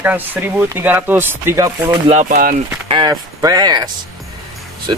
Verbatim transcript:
seribu tiga ratus tiga puluh delapan F P S.